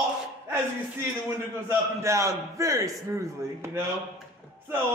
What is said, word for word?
As you see, the window goes up and down very smoothly, you know. So